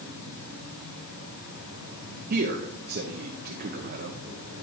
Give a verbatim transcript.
"Here," said he to Cucumetto.